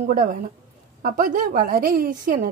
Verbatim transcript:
കൂടെ വേണം. അപ്പോൾ ഇത് വളരെ ഈസിയാണ്.